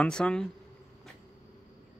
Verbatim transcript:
Samsung